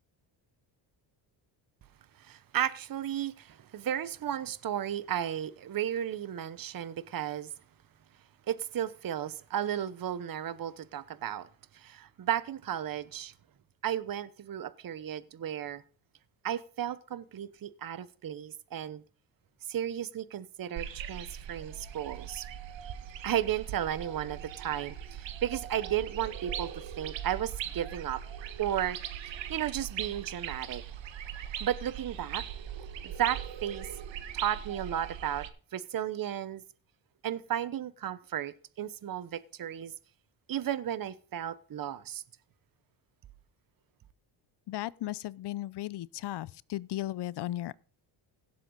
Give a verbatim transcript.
Actually, there's one story I rarely mention because it still feels a little vulnerable to talk about. Back in college, I went through a period where I felt completely out of place and seriously considered transferring schools. I didn't tell anyone at the time because I didn't want people to think I was giving up or, you know, just being dramatic. But looking back, that phase taught me a lot about resilience and finding comfort in small victories, even when I felt lost. That must have been really tough to deal with on your